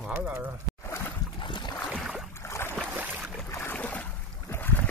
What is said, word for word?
Mở ra.